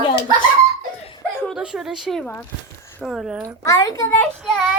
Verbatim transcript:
geldik. Şurada şöyle şey var. Şöyle. Arkadaşlar.